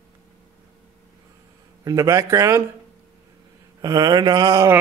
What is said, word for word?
In the background, and uh